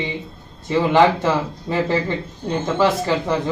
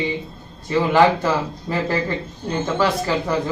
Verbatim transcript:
જેવું લાગતા મેં પેકેટની તપાસ કરતા